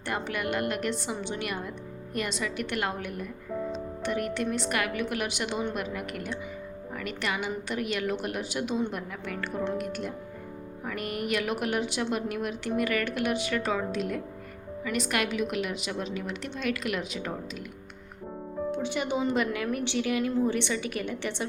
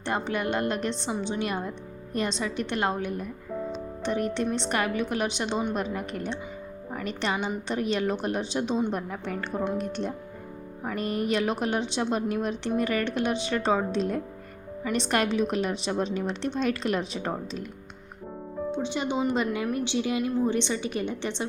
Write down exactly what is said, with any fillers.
ते आपल्याला लगेच समजून याव्यात यासाठी ते लावलेलं आहे। तर इथे मी स्काय ब्ल्यू कलरच्या दोन बरण्या केल्या आणि त्यानंतर येलो कलरच्या दोन बरण्या पेंट करून घेतल्या आणि येलो कलरच्या बरणीवरती मी रेड कलरचे डॉट दिले आणि स्काय ब्ल्यू कलरच्या बरणीवरती व्हाईट कलरचे डॉट दिले। पुढच्या दोन बरण्या मी जिरे आणि मोहरीसाठी केल्या, त्याचा